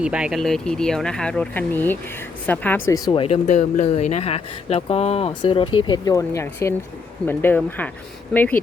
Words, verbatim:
สี่ใบกันเลยทีเดียวนะคะรถคันนี้สภาพสวยๆเดิมๆเลยนะคะแล้วก็ซื้อรถที่เพชรยนต์อย่างเช่นเหมือนเดิมค่ะไม่ผิด